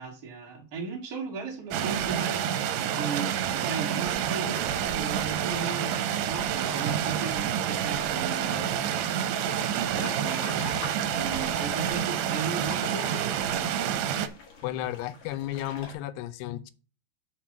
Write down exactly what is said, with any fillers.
hacia... Hay muchos lugares en los que eh, hay muchos países que tienen una fácil acceso a eh, entonces hay un- Pues la verdad es que a mí me llama mucho la atención